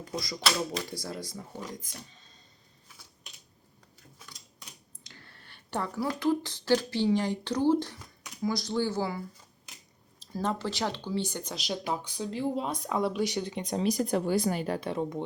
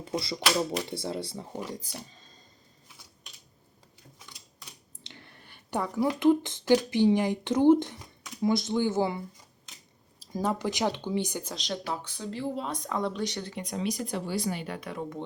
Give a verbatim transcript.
пошуку роботи зараз знаходиться. Так, ну тут терпіння і труд. Можливо, на початку місяця ще так собі у вас, але ближче до кінця місяця ви знайдете роботу.